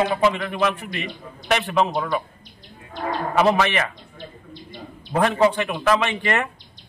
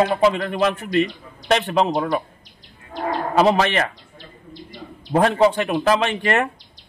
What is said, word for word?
Kwami dan Wan Sudi, tapi sebang borodok. Ama Maya, bukan kok saya tong tamai ke,